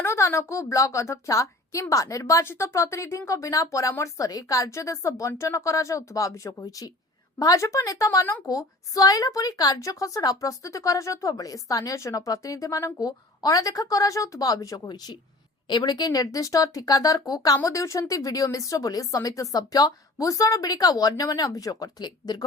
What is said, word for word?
ଅନୁଦାନକୁ block ଅଧ୍ୟକ୍ଷା କିମ୍ବା ନିର୍ବାଚିତ ପ୍ରତିନିଧିଙ୍କ ବିନା ପରାମର୍ଶରେ କାର୍ଯ୍ୟଦେଶ ବଣ୍ଟନ କରାଯାଉଥିବା ଅଭିଯୋଗ ହୋଇଛି। ଭାଜପା ନେତାମାନଙ୍କୁ ସୁହାଇଲା ପରି କାର୍ଯ୍ୟ ଖସଡ଼ା ପ୍ରସ୍ତୁତି କରାଯାଉଥିବା ବେଳେ ସ୍ଥାନୀୟ ଜନପ୍ରତିନିଧିମାନଙ୍କୁ ଅଣଦେଖା କରାଯାଉଥିବା ଅଭିଯୋଗ ହୋଇଛି। ଏଭଳିକି ନିର୍ଦ୍ଦିଷ୍ଟ ଠିକାଦାରକୁ କାମ ଦେଉଛନ୍ତି ଭିଡିଓ ମିଶ୍ର ବୋଲି ସମିତି ସଭ୍ୟ ଭୂଷଣ ବିଡିକା ଓ ଅନ୍ୟମାନେ ଅଭିଯୋଗ କରିଥିଲେ। ଦୀର୍ଘ